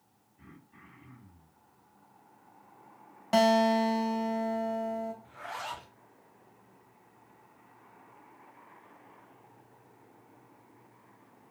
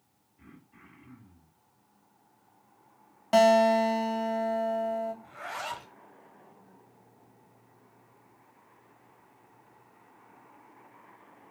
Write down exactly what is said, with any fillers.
(no speech)